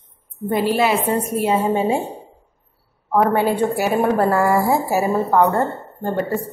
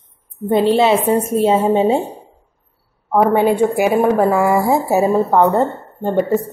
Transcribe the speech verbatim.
vanilla essence लिया है मैंने, और मैंने जो कैरेमल बनाया है, कैरेमल पाउडर, मैं बटर